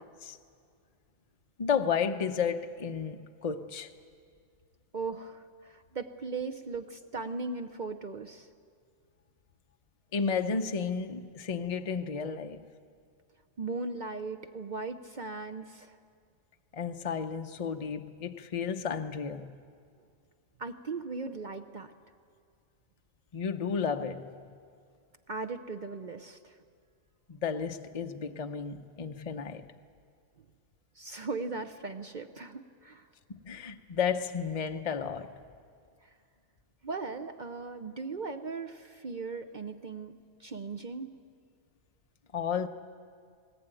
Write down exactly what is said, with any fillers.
The white desert in Kutch. Oh, that place looks stunning in photos. Imagine seeing seeing it in real life Moonlight, white sands. and silence so deep it feels unreal. I think we would like that. You do love it. Add it to the list. The list is becoming infinite. So is our friendship. That's meant a lot. Well, uh, do you ever fear anything changing? All